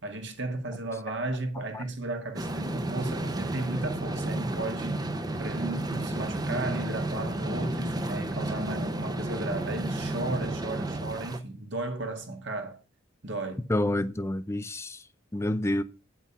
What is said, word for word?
A gente tenta fazer lavagem, aí tem que segurar a cabeça muito, porque tem muita força, aí pode, por exemplo, se machucar, hidratar todo e causar alguma coisa grave. Aí ele chora, chora, chora, enfim, dói o coração, cara, dói. Doido, vixe. Meu Deus.